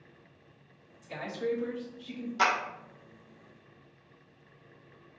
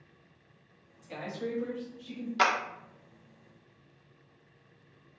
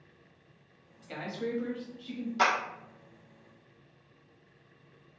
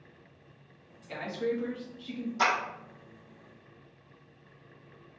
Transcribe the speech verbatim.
Skyscrapers? She can